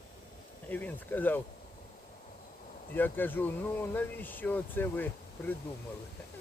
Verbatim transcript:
І він сказав, я кажу, ну навіщо це ви придумали?